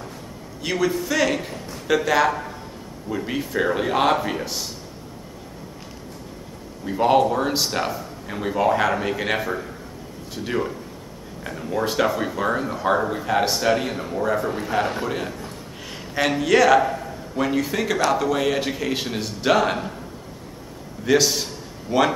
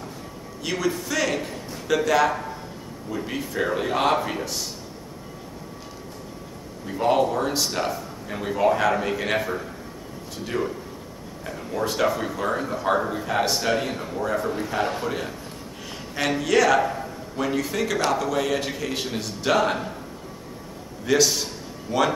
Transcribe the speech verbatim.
You would think that that would be fairly obvious. We've all learned stuff, and we've all had to make an effort to do it. And the more stuff we've learned, the harder we've had to study, and the more effort we've had to put in. And yet, when you think about the way education is done, this one